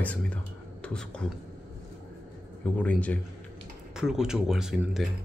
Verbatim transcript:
있습니다. 토스쿠 요거를 이제 풀고 쪼고 할 수 있는데